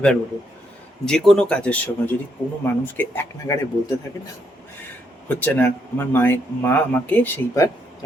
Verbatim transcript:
এবার বলুন, যে কোনো কাজের সময় যদি কোনো মানুষকে এক নাগাড়ে বলতে থাকে না, হচ্ছে না আমার মায়ের মা আমাকে সেইবার